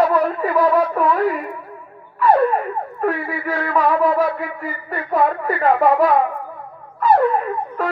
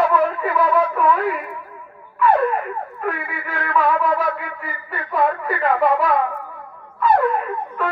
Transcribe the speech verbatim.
বলছি বাবা তুই তুই নিজের মা বাবাকে চিনতে পারছি না বাবা।